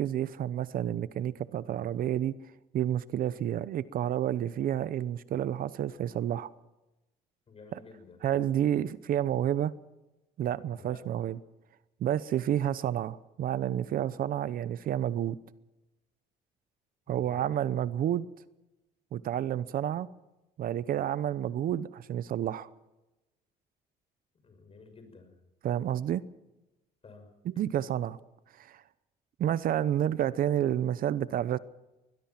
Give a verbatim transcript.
عايز يفهم مثلا الميكانيكا بتاعت العربية دي، ايه المشكلة فيها، ايه الكهرباء اللي فيها، ايه المشكلة اللي حصلت فيصلحها. جميل جدا. هل دي فيها موهبة؟ لا، ما فيهاش موهبة، بس فيها صنعة. معنى ان فيها صنعة يعني فيها مجهود. هو عمل مجهود وتعلم صنعة، بعد كده عمل مجهود عشان يصلحها. جميل جدا. فاهم قصدي؟ فاهم. دي كصنعة. مثلا نرجع تاني للمثال بتاع الرسم.